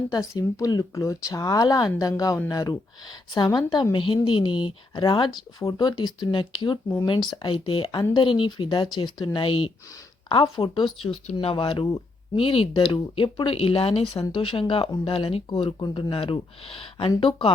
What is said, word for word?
Samantha simple లుక్లో చాలా అందంగా ఉన్నారు. సమంత మెహందీని రాజ్ ఫోటో తీస్తున్న క్యూట్ మూమెంట్స్ అయితే అందరినీ ఫిదా చేస్తున్నాయి. ఆ ఫొటోస్ చూస్తున్న వారు మీరిద్దరూ ఎప్పుడు ఇలానే సంతోషంగా ఉండాలని కోరుకుంటున్నారు అంటూ